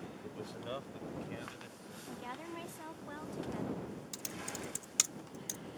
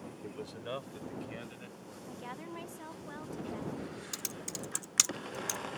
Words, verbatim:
Give us enough that we can't. I gathered myself well together.